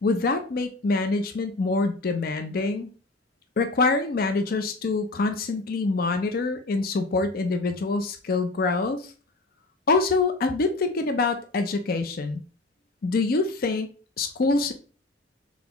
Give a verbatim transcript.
Would that make management more demanding, requiring managers to constantly monitor and support individual skill growth? Also, I've been thinking about education. Do you think schools